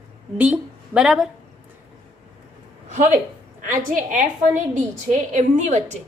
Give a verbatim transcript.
D, બરાબર. હવે આ જે એફ અને ડી છે એમની વચ્ચે